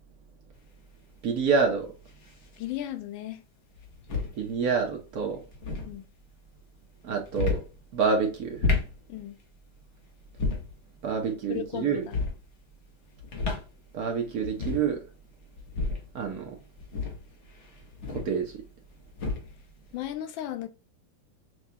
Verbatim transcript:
ビリヤード。ビリヤードね。ビリヤードと、うん、あとバーベキュー、うん、バーベキューできるバーベキューできるあのコテージ。前のさ、あの